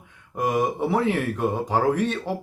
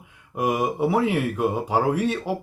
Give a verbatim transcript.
어, 어머니의 그 바로 위